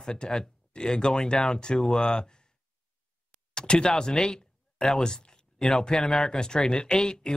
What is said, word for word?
at, at, uh, going down to uh, two thousand eight. That was, you know, Pan American was trading at eight.